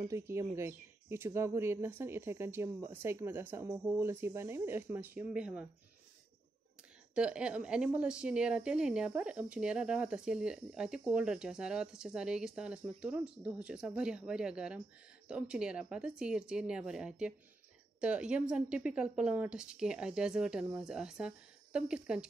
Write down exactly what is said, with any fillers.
تُہۍ کہِ یِم گٔے یہِ چھُ گگُر ییٚتنَس یِتھَے کٔنۍ چھِ یِم سٮ۪کہِ منٛز آسان یِمو ہولٕز ہی بنٲومٕتۍ أتھۍ منٛز چھِ یِم بیٚہوان تہٕ اٮ۪نِمٕلٕز چھِ نیران تیٚلے نٮ۪بر یِم چھِ نیران راتَس ییٚلہِ اَتہِ کولڈَر چھِ آسان راتَس چھِ آسان ریگِستانَس منٛز تُرُن دۄہَس چھُ آسان واریاہ واریاہ گرم تہٕ یِم چھِ نیران پَتہٕ ژیٖرۍ ژیٖرۍ نٮ۪بر اَتہِ تہٕ یِم زَن ٹِپِکَل پٕلانٛٹٕس چھِ کینٛہہ اَتہِ ڈٮ۪زٲٹَن منٛز آسان تِم کِتھ کٔنۍ چھِ